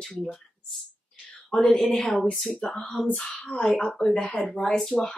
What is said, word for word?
between your hands. On an inhale, we sweep the arms high up overhead, rise to a